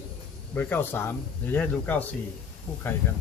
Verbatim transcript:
เบอร์เก้าสามเดี๋ยวจะให้ดูเก้าสี่คู่ไข่กัน